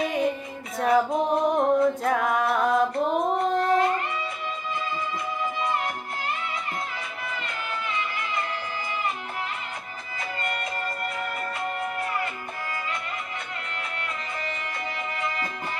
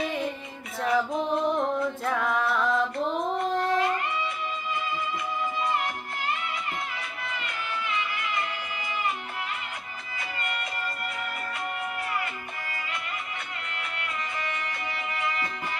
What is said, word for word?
যাবো যাবো